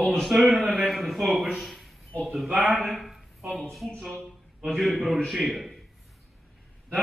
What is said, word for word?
We ondersteunen en leggen de focus op de waarde van ons voedsel wat jullie produceren.